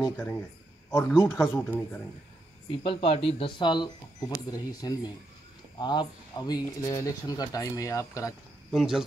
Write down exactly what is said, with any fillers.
नहीं करेंगे और लूट खसूट नहीं करेंगे। पीपल पार्टी दस साल हुकूमत में रही सिंध में, आप अभी इलेक्शन का टाइम है, आप करा उन जल्द